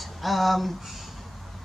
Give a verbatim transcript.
Um,